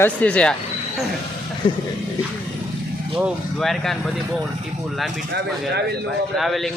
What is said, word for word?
હસ્તી છે બહુ દ્વારકા ને બધી બહુ ટીપુ લાંબી ટ્રાવેલિંગ